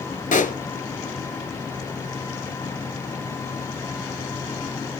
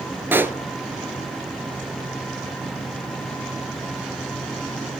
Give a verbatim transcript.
(no speech)